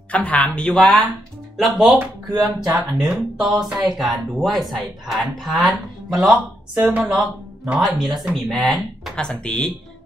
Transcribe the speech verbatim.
คำถามมีว่าระบบเครื่องจักรอันนึงต่อใส่กันด้วยใส่ผ่านผ่านมาล็อกเซอร์มาล็อกน้อยมีรัศมีแมนห้าสันติ